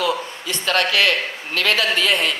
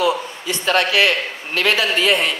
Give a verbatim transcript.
तो इस तरह के निवेदन दिए हैं।